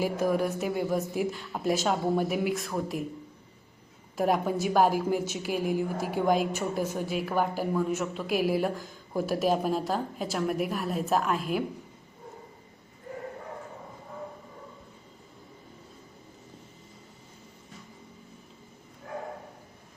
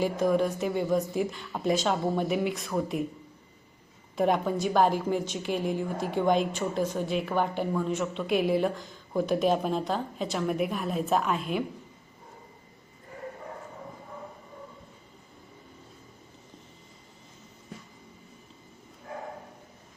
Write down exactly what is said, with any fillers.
तरच ते व्यवस्थित आपल्या शाबूमध्ये मिक्स होतील. तर आपण जी बारीक मिरची केलेली होती किंवा एक छोटंसं जे एक वाटण म्हणू शकतो केलेलं होतं ते आपण आता ह्याच्यामध्ये घालायचं आहे.